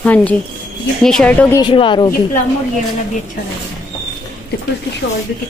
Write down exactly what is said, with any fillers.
हाँ जी, ये, ये शर्ट होगी, ये शलवार होगी। ये प्लम और ये वाला भी अच्छा लग रहा है। देखो इसकी शॉल भी